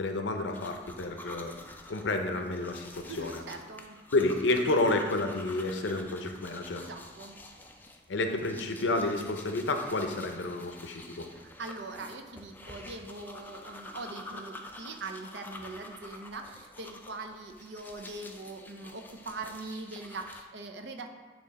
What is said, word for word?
delle domande da farti per comprendere al meglio la situazione. Quindi il tuo ruolo è quello di essere un project manager. E le tue principali responsabilità quali sarebbero nello specifico? Allora, io ti dico, devo, ho dei prodotti all'interno dell'azienda per i quali io devo mh, occuparmi della eh, redazione